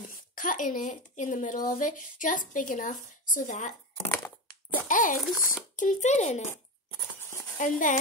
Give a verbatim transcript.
cut in it, in the middle of it, just big enough so that the eggs can fit in it. And then